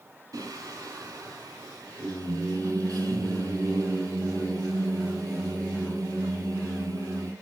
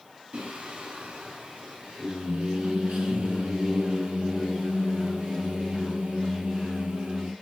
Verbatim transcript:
(no speech)